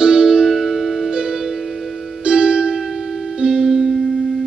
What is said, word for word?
(no speech)